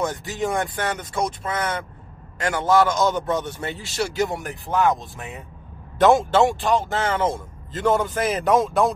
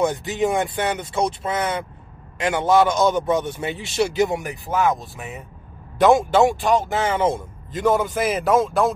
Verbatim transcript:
as Deion Sanders, Coach Prime, and a lot of other brothers, man, you should give them their flowers, man. Don't don't talk down on them. You know what I'm saying? Don't don't